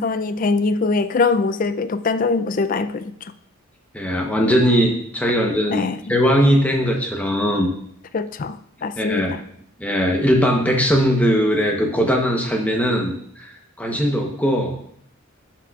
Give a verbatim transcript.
당선이 된 이후에 그런 모습을, 독단적인 모습을 많이 보여줬죠. 예, 완전히 자기가 완전 네. 제왕이 된 것처럼. 그렇죠, 맞습니다. 예, 예, 일반 백성들의 그 고단한 삶에는 관심도 없고